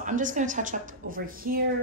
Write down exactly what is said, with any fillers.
I'm just gonna touch up over here.